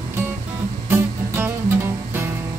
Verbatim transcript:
(no speech)